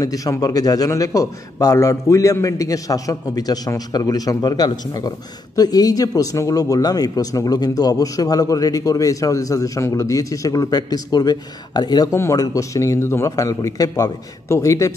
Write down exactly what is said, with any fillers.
নীতি সম্পর্কে যা যেন লেখো বা লর্ড উইলিয়াম বেন্টিংয়ের শাসন ও বিচার সংস্কারগুলি সম্পর্কে আলোচনা করো। তো এই যে প্রশ্নগুলো বললাম এই প্রশ্নগুলো কিন্তু অবশ্যই ভালো করে রেডি করবে, এছাড়াও যে সাজেশনগুলো দিয়েছি সেগুলো প্র্যাকটিস করবে, আর এরকম মডেল কোশ্চেনই কিন্তু তোমরা ফাইনাল পরীক্ষায় পাবে। তো এই টাইপ